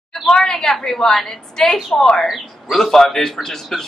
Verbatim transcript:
Good morning, everyone. It's day four. We're the five days participants